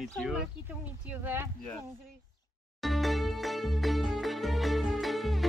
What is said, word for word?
Meet you. So lucky to meet you there. Yes.